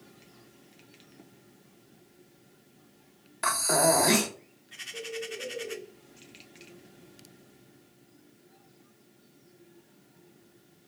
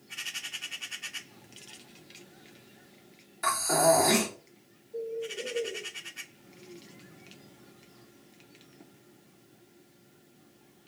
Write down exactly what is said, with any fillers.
(no speech)